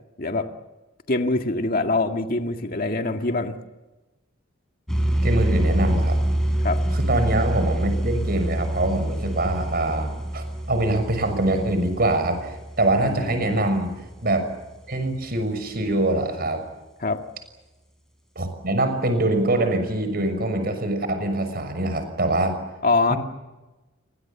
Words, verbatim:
แล้วแบบเกมมือถือดีกว่าเรามีเกมมือถืออะไรแนะนำพี่บ้างเกมมือถือแนะนำครับครับคือตอนนี้ผมไม่ได้เล่นเกมเลยครับเพราะผมรู้สึกว่าเอาเวลาไปทำกับอย่างอื่นดีกว่าครับแต่ว่าถ้าจะให้แนะนำแบบเล่นชิลๆเหรอครับครับผมแนะนำเป็น Duolingo ได้ไหมพี่ Duolingo มันก็คือแอปเรียนภาษานี่แหละครับแต่ว่าอ๋อ